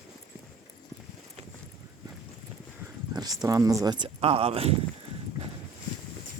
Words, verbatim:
Ресторан називається Аве.